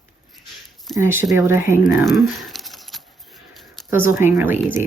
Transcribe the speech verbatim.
And I should be able to hang them. Those will hang really easy.